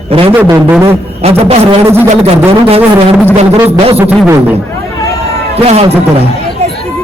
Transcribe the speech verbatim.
ਰਹਿੰਦੇ ਬੋਲਦੇ ਨੇ। ਅੱਜ ਆਪਾਂ ਹਰਿਆਣੇ ਦੀ ਗੱਲ ਕਰਦੇ ਹਾਂ, ਉਹਨੂੰ ਕਹਿੰਦੇ ਹਰਿਆਣਵੀ ਦੀ ਗੱਲ ਕਰੋ, ਬਹੁਤ ਸੁਥਰੀ ਬੋਲਦੇ। ਕੀ ਹਾਲ ਸੇ ਤੇਰਾ?